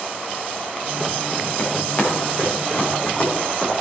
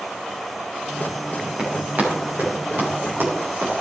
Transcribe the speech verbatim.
(no speech)